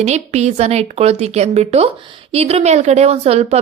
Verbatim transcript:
ಪೀಸನ ಇಟ್ಕೊಳ್ಳೋದಿಕ್ಕೆ ಅಂದ್ಬಿಟ್ಟು ಇದ್ರ ಮೇಲ್ಗಡೆ ಒಂದ್ ಸ್ವಲ್ಪ